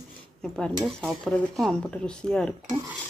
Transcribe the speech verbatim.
பாருங்கள், சாப்பிட்றதுக்கும் அம்புட்டு ருசியாக இருக்கும்.